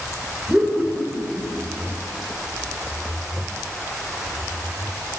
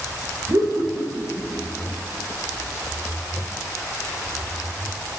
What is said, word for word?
(no speech)